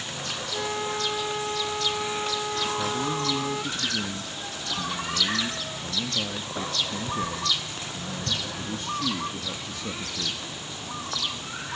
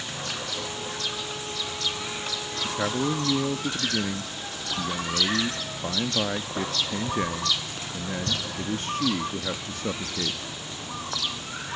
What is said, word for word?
Travelers yield at the beginning, the young ladies by and by kiss King James, and then it is she who has to suffocate.